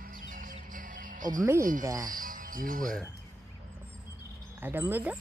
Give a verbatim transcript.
Of me in there. You were. Ada mida?